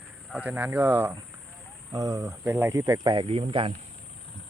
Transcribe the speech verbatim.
เพราะฉะนั้นก็เออเป็นอะไรที่แปลกๆดีเหมือนกัน